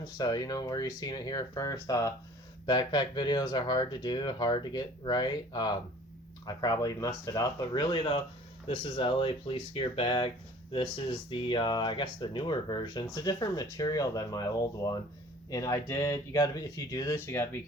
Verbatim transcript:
So, you know, where you've seen it here first. Uh, backpack videos are hard to do, hard to get right. Um, I probably messed it up, but really though, this is L A Police Gear bag. This is the, uh, I guess the newer version. It's a different material than my old one. And I did, you gotta be, if you do this, you gotta be